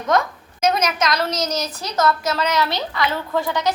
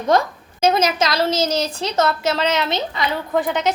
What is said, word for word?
দেখুন একটা আলু নিয়ে নিয়েছি, তো অফ ক্যামেরায় আমি আলুর খোসাটাকে